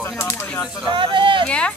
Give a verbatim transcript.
Yeah?